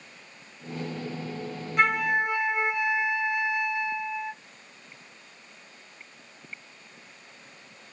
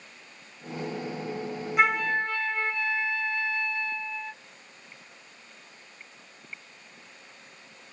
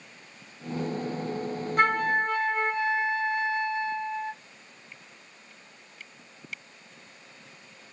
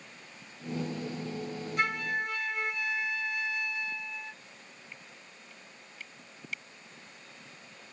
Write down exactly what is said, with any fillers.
(no speech)